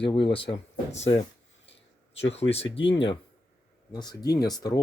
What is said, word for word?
З'явилося це чохли сидіння на сидіння старого